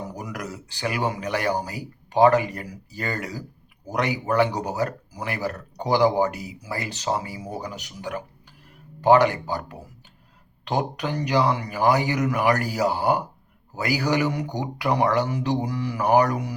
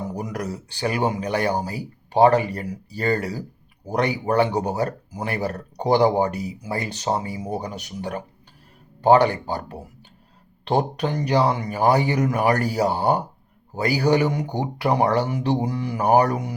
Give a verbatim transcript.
ஒன்று செல்வம் நிலையாமை. பாடல் எண் ஏழு. உரை வழங்குபவர் முனைவர் கோதவாடி மயில்சாமி மோகன சுந்தரம். பாடலை பார்ப்போம். தோற்றஞ்சான் ஞாயிறு நாழியா வைகலும் கூற்றம் அளந்து உன் நாளும்